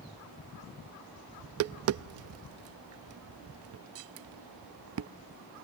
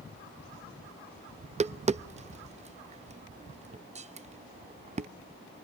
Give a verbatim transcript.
(no speech)